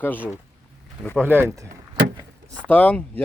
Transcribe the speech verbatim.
кажу. Ви погляньте. Стан.